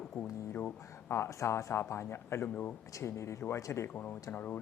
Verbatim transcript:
အကူအညီတို့အစားအစာပိုင်းအဲ့လိုမျိုးအခြေအနေတွေလိုအပ်ချက်တွေအကုန်လုံးကျွန်တော်တို့